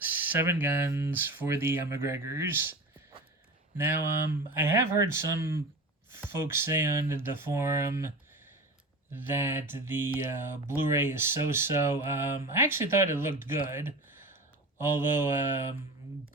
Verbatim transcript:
seven guns for the uh, McGregors. Now, um, I have heard some folks say on the forum that the uh, Blu-ray is so-so. Um, I actually thought it looked good, although um,